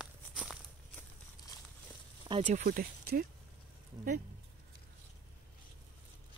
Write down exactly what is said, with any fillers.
aja footage.